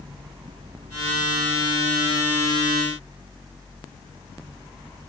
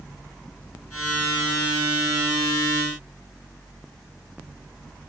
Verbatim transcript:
(no speech)